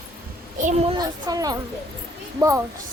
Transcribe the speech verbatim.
Imunização box.